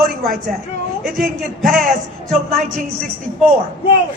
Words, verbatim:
Voting Rights Act. It didn't get passed till nineteen sixty-four.